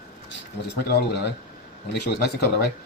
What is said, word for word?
I'm gonna just sprinkle it all over, all right? I want to make sure it's nice and covered, all right?